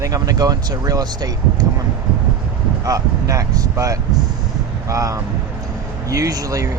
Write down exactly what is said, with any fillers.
I think I'm going to go into real estate coming up next, but um, usually